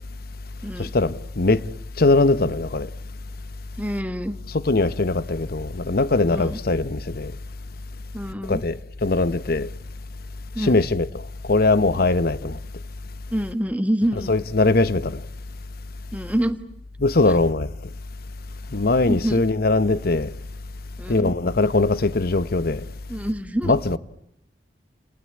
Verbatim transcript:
うん、そしたらめっちゃ並んでたのよ中で。うん、外には人いなかったけど、なんか中で並ぶスタイルの店で、うん、中で人並んでて、しめしめと、これはもう入れないと思って、うんうん、そいつ並び始めたのよ。うん、嘘だろお前って。前に数人並んでて、うん、今もなかなかお腹空いてる状況で、うん、待つの